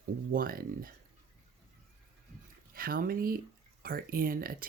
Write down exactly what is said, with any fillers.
one. How many are in a